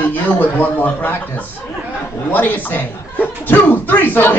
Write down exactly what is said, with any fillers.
You with one more practice. What do you say? Two, three, so